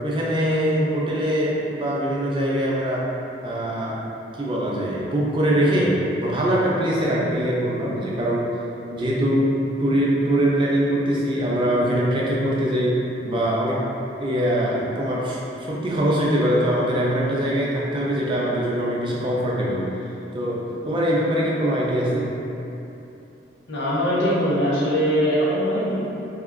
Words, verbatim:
ওইখানে হোটেলে বা বিভিন্ন জায়গায় আমরা আহ, কি বলা যায় বুক করে রেখে বা ভালো একটা প্লেসে গেলে করলাম, যে কারণ যেহেতু ট্যুরের ট্যুরের প্ল্যানিং করতেছি, আমরা ওইখানে ট্রেকিং করতে যাই বা অনেক ইয়া, তোমার শ- শক্তি খরচ হইতে পারে, তো আমাদের এমন একটা জায়গায় থাকতে হবে যেটা আমাদের জন্য অনেক বেশি কমফোর্টেবল। তো তোমার এই ব্যাপারে কি কোনো আইডিয়া আছে? না, আমারও ঠিক মনে হয় আসলে এরকম হয়